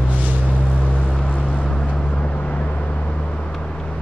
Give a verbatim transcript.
(no speech)